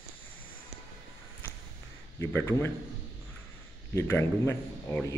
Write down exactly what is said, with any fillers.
ये बेडरूम है, ये ड्राइंग रूम है और ये